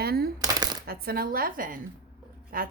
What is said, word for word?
That's an eleven.